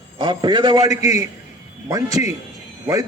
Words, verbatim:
ఆ పేదవాడికి మంచి వైద్య